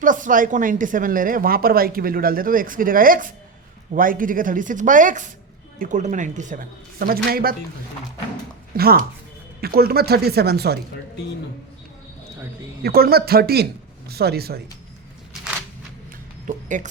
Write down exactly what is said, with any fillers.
Plus Y को ninety seven ले रहे हैं, वहाँ पर वाई की वैल्यू डाल देते तो एक्स की जगह एक्स, वाई की जगह thirty six by x equal to में नाइन्टी सेवन। समझ में आई बात? हाँ, इक्वल टू में thirty seven, sorry equal to में थर्टीन, सॉरी सॉरी तो एक्स